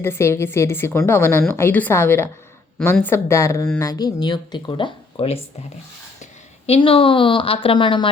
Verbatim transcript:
ಸೇವೆಗೆ ಸೇರಿಸಿಕೊಂಡು ಅವನನ್ನು ಐದು ಸಾವಿರ ಮನ್ಸಬ್ದಾರರನ್ನಾಗಿ ನಿಯುಕ್ತಿ ಕೂಡ ಗೊಳಿಸ್ತಾರೆ. ಇನ್ನು ಆಕ್ರಮಣ ಮಾಡಿ